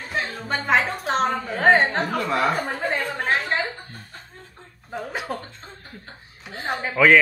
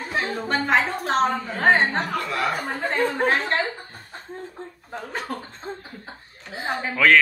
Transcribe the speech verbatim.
Mình phải đốt lò làm nữa nó không thì mình mới đem mà mình ăn chứ. Tưởng đâu. Tưởng đâu đem.